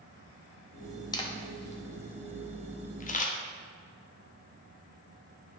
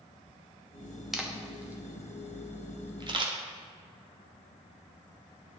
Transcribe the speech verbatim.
(no speech)